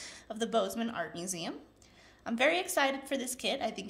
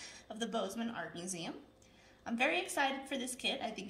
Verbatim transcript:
of the Bozeman Art Museum. I'm very excited for this kit. I think